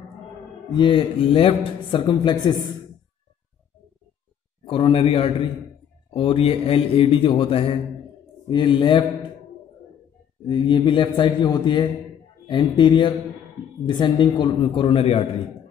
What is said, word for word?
ये left सर्कमफ्लेक्सिस coronary artery, और ये एल ए डी जो होता है ये लेफ्ट, ये भी लेफ्ट साइड की होती है, एंटीरियर डिसेंडिंग कोरोनरी आर्टरी।